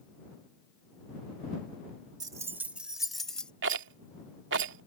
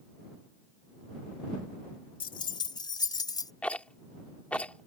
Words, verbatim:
(no speech)